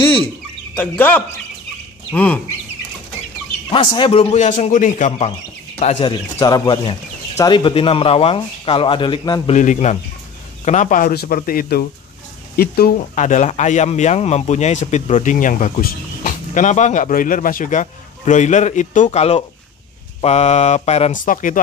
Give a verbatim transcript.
Ih, tegap. Hmm. Mas, saya belum punya sengku nih. Gampang, tak ajarin cara buatnya. Cari betina merawang. Kalau ada lignan, beli lignan. Kenapa harus seperti itu? Itu adalah ayam yang mempunyai speed brooding yang bagus. Kenapa nggak broiler, Mas Yoga? Broiler itu kalau uh, parent stock itu